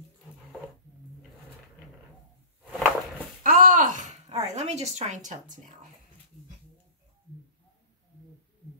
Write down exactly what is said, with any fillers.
Oh, all right, let me just try and tilt now.